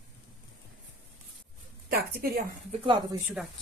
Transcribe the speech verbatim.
Так, теперь я выкладываю сюда